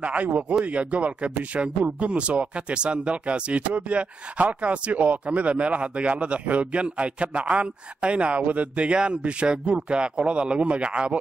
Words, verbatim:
dhacay waqooyiga gobolka Binshanguul Gumuz oo ka tirsan dalkaasi Itoobiya halkaasi oo kamida meelaha dagaalada xoogan ay ka dhacaan ayna wada degaan Binshanguulka qolada lagu magacaabo